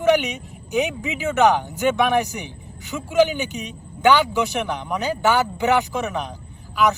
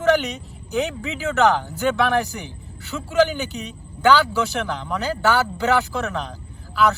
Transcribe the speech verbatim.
শুকুর আলী এই ভিডিওটা যে বানাইছে, শুকুর আলী নাকি দাঁত ঘষে না, মানে দাঁত ব্রাশ করে না। আর